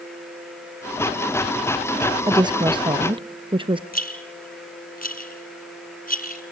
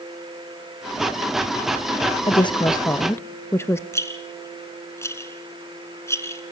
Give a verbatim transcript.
A discourse followed, which was